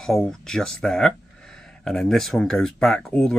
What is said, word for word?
hole just there, and then this one goes back all the way